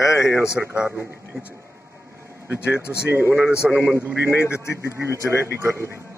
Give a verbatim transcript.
कहे हैं सरकार नूं मीटिंग च भी जे तुसीं उन्होंने सानू मंजूरी नहीं दी दिल्ली विच रैली करन दी